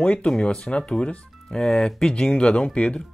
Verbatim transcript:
oito mil assinaturas, é, pedindo a Dom Pedro